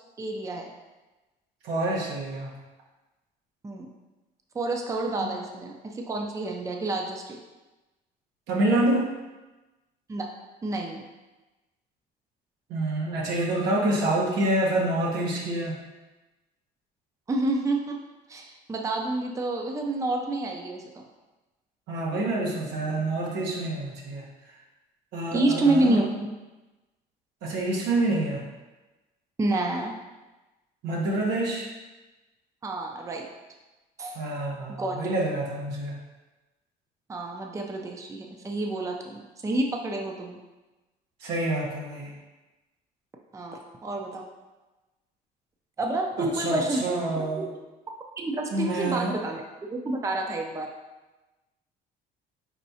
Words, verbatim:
Area है? Forest area. हम्म forest cover ज्यादा है इसमें, ऐसी कौन सी है इंडिया की लार्जेस्ट स्टेट? तमिलनाडु। न, नहीं। हम्म अच्छा ये तो बताओ कि साउथ की है या फिर नॉर्थ ईस्ट की है? बता दूंगी तो वैसे नॉर्थ में ही आएगी वैसे तो। हाँ वही मैं भी सोच रहा था, नॉर्थ ईस्ट में होना चाहिए। अ, ईस्ट में भी नहीं अ, होगी। अच्छा ईस्ट में भी नहीं है। ना। मध्य प्रदेश। हाँ राइट। हाँ हाँ गॉट वही लग इट। रहा था मुझे। हाँ मध्य प्रदेश ही है, सही बोला तुम, सही पकड़े हो तुम। सही बात है भाई। हाँ और बताओ। अब ना तू कोई अच्छा क्वेश्चन अच्छा। इंटरेस्टिंग सी बात मैं बताने, तू बता रहा था एक बार।